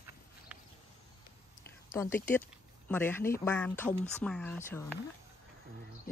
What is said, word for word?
toàn tích tiết mà đấy ní bàn thông smile chờ nữa